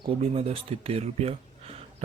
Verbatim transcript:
કોબીમાં દસથી તેર રૂપિયા,